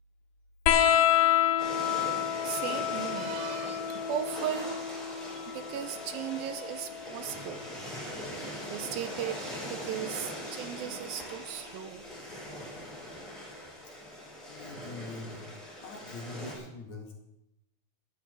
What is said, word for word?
Same here. Hopeful because changes is possible. Frustrated because changes is too slow. And uh, our humanity will